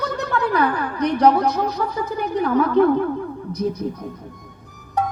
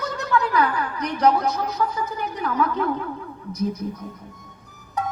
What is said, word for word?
বলতে পারি না যে জগৎ সংসারটা ছিল একদিন আমাকেও যেতে